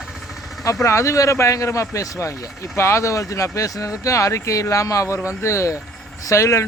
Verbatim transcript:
அப்புறம் அது வேறு பயங்கரமாக பேசுவாங்க. இப்போ ஆதவ அர்ஜுனா பேசுனதுக்கும் அறிக்கை இல்லாமல் அவர் வந்து சைலண்ட்